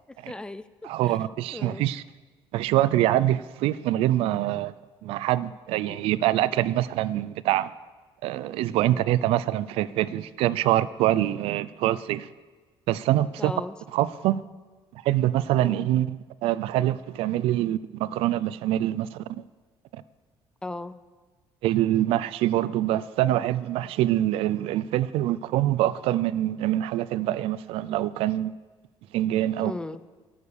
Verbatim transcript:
أيوه. هو ما فيش ما إمم. فيش ما فيش وقت بيعدّي في الصيف من غير ما ما حد ي يبقى الأكلة دي مثلًا بتاع آآ أسبوعين، تلاتة مثلًا في في الكام شهر بتوع ال بتوع الصيف. بس أنا بصفة آه. خاصة باحب مثلًا إيه، آآ باخلّي أختي تعمل لي المكرونة البشاميل مثلًا، آه. المحشي برضه، بس أنا باحب محشي ال ال الفلفل والكرنب أكتر من من الحاجات الباقية مثلًا لو كان بتنجان أو إمم.